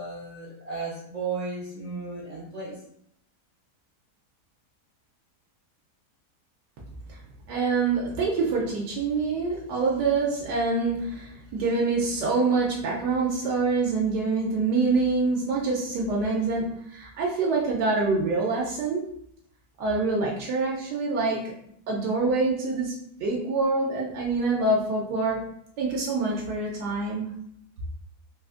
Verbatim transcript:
as voice, mood, and place. And thank you for teaching me all of this and giving me so much background stories and giving me the meanings, not just simple names. And I feel like I got a real lesson, a real lecture actually, like a doorway to this big world. And I mean, I love folklore. Thank you so much for your time.